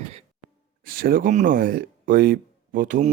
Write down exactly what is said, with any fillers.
সেরকম নয়, ওই প্রথম